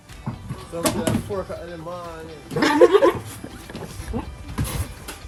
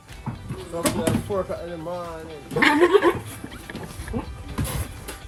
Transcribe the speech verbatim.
Something at four o'clock in the morning.